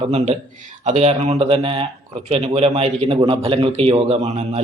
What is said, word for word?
ുന്നുണ്ട് അത് കാരണം കൊണ്ട് തന്നെ കുറച്ച് അനുകൂലമായിരിക്കുന്ന ഗുണഫലങ്ങൾക്ക് യോഗമാണ്. എന്നാൽ